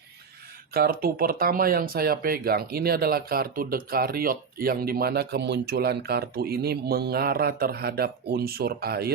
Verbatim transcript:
Kartu pertama yang saya pegang ini adalah kartu The Chariot, yang dimana kemunculan kartu ini mengarah terhadap unsur air